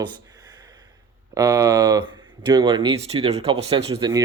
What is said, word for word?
uh, doing what it needs to. There's a couple sensors that need